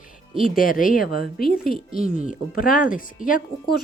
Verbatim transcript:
І дерева в білий іній убрались, як у кожному